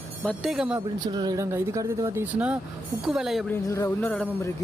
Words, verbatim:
பத்தேகம் அப்படின்னு சொல்கிற இடங்க. இதுக்கு அடுத்தது பார்த்தீங்கன்னா உக்கு வேலை அப்படின்னு சொல்கிற இன்னொரு இடமும் இருக்குது.